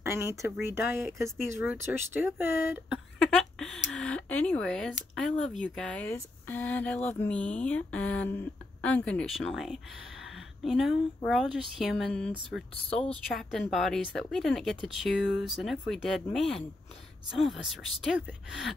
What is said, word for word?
I need to re-dye it because these roots are stupid. Anyways, I love you guys, and I love me, and unconditionally. You know, we're all just humans. We're souls trapped in bodies that we didn't get to choose, and if we did, man, some of us were stupid.